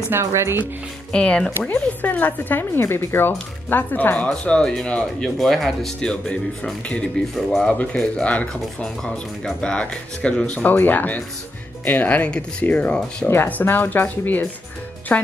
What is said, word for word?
It's now ready, and we're gonna be spending lots of time in here, baby girl. Lots of time. Oh, also, you know, your boy had to steal baby from K D B for a while because I had a couple phone calls when we got back, scheduling some oh, appointments, yeah. and I didn't get to see her at all. So yeah, so now Joshy B is